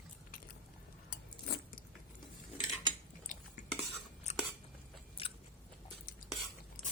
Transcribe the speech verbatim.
(no speech)